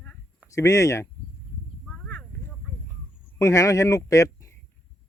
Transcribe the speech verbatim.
สิมีอย่างมึงหาเราเห็นนกเป็ด